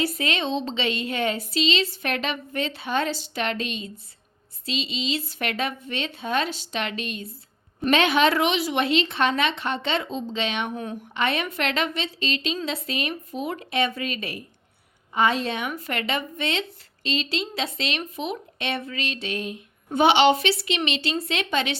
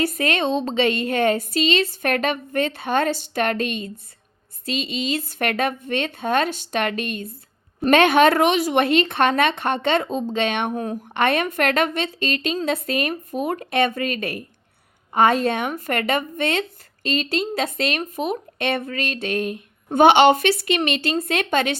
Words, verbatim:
से ऊब गई है। She is fed up with her studies. She is fed up with her studies. मैं हर रोज़ वही खाना खाकर ऊब गया हूँ। I am fed up with eating the same food every day. I am fed up with eating the same food every day. वह office की meeting से परेशान